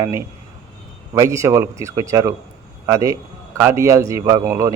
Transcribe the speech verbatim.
వైద్య సేవలకు తీసుకొచ్చారు. అదే కార్డియాలజీ విభాగంలో